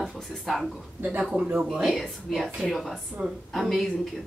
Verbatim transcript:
For Sistango. Dada mdogo, eh? Yes, we are okay. Three of us. Mm. Amazing kids.